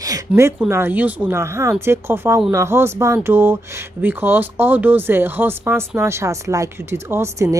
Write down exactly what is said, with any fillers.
make una use una hand take cover una husband though, because all those uh, husband snatchers like Judith Austin